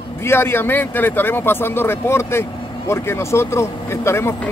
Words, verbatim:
Diariamente le estaremos pasando reportes porque nosotros estaremos